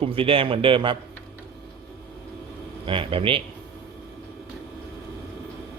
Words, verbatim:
ปุ่มสีแดงเหมือนเดิมครับอ่าแบบนี้